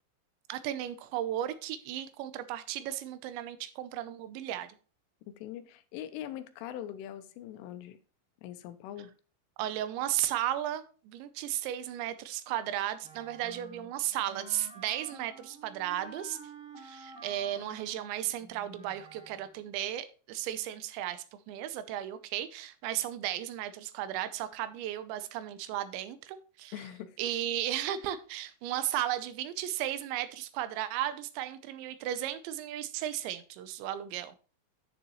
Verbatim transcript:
Atendendo cowork e em contrapartida simultaneamente comprando mobiliário. Entendi. E e é muito caro o aluguel, assim, aonde é em São Paulo? Olha, uma sala, vinte e seis metros quadrados. Na verdade, eu vi uma sala, dez metros quadrados, é, numa região mais central do bairro que eu quero atender, seiscentos reais por mês, até aí ok. Mas são dez metros quadrados, só cabe eu basicamente lá dentro. E uma sala de vinte e seis metros quadrados está entre mil e trezentos e mil e seiscentos o aluguel.